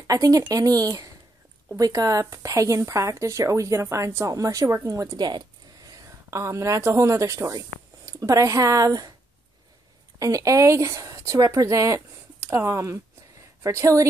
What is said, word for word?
I think in any Wicca pagan practice, you're always going to find salt, unless you're working with the dead. Um, and that's a whole nother story. But I have an egg to represent um, fertility.